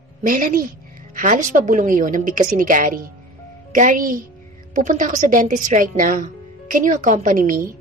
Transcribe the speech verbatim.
Melanie, halos pabulong iyon ang bigkasin ni Gary. Gary, pupunta ako sa dentist right now. Can you accompany me?